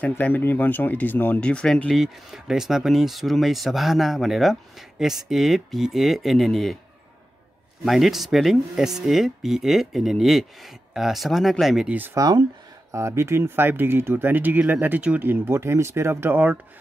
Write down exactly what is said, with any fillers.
Extend climate पनि भन्छौँ, it is known differently. र यसमा पनि सुरुमै सभाना भनेर एसएपिएएनएनए, mind it spelling एसएपिएएनएनए। सभाना climate is found Uh, between five degree to twenty degree latitude in both hemisphere of the earth.